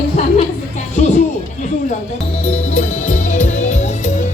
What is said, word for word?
สู้ๆสู้ๆอย่างเต็ม